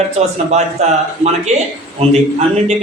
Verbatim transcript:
తీర్చవలసిన బాధ్యత మనకి ఉంది. అన్నింటి